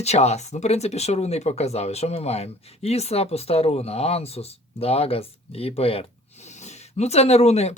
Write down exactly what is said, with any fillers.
час. Ну, в принципі, що руни і показали. Що ми маємо? Іса, пуста руна, Ансус, Дагас і Пеерт. Ну, це не руни